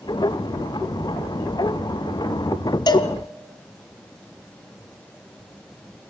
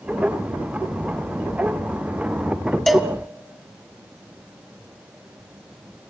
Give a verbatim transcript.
(no speech)